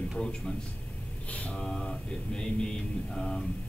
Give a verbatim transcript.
encroachments. Uh, it may mean um,